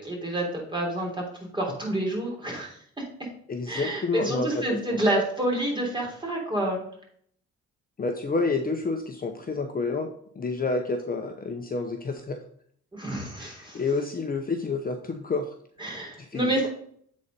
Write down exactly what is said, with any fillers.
Et déjà, tu as pas besoin de faire tout le corps tous les jours. Mais Exactement, non, surtout, ça c'est c'est de la folie de faire ça, quoi. bah, tu vois, il y a deux choses qui sont très incohérentes. Déjà, à quatre heures, une séance de quatre heures et aussi le fait qu'il faut faire tout le corps. Tu Non fais mais